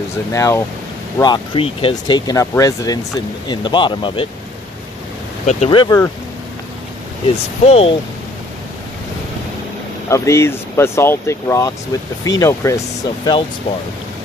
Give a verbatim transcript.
And now Rock Creek has taken up residence in, in the bottom of it. But the river is full of these basaltic rocks with the phenocrysts of feldspar.